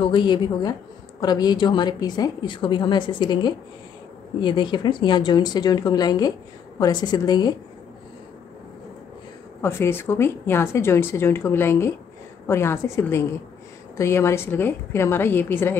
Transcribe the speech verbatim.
हो गई, ये भी हो गया। और अब ये जो हमारे पीस हैं इसको भी हम ऐसे सिलेंगे। ये देखिए फ्रेंड्स, यहाँ जॉइंट से जॉइंट को मिलाएंगे और ऐसे सिल देंगे और फिर इसको भी यहाँ से जॉइंट से जॉइंट को मिलाएंगे और यहाँ से सिल देंगे। तो ये हमारे सिल गए। फिर हमारा ये पीस रहेगा।